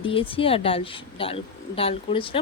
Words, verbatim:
দিয়েছি আর ডাল ডাল ডাল করেছিলাম